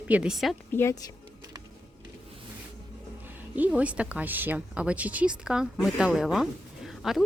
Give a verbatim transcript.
п'ятдесят п'ять. І ось така ще овочечистка металева.